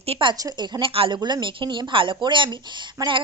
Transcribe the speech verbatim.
দেখতে পাচ্ছ এখানে আলুগুলো মেখে নিয়ে ভালো করে আমি মানে